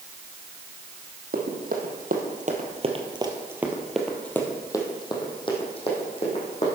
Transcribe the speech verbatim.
(no speech)